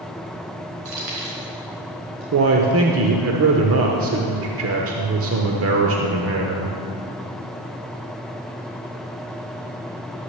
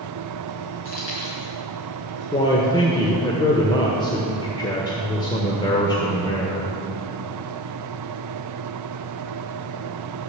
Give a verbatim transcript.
Why, thank you. I'd rather not, said Mister Jackson with some embarrassment and air.